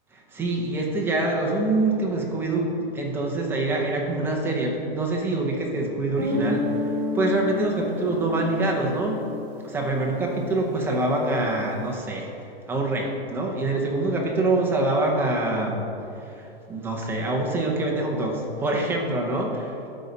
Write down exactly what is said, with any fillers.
Sí, y este ya era los últimos Scooby-Doo. Entonces ahí era, era como una serie. No sé si ubicas que Scooby-Doo original, pues realmente los capítulos no van ligados, ¿no? O sea, primero un capítulo pues salvaban a, no sé, a un rey, ¿no? Y en el segundo capítulo salvaban a, no sé, a un señor que vende hot dogs, por ejemplo, ¿no?